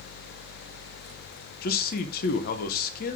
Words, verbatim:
Just see, too, how those skin